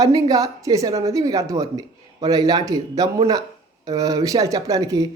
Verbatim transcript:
కన్నింగ్గా చేశాడు అన్నది మీకు అర్థమవుతుంది. మరి ఇలాంటి దమ్మున విషయాలు చెప్పడానికి